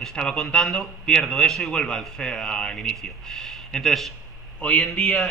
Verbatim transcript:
estaba contando, pierdo eso y vuelvo al, al inicio. Entonces, hoy en día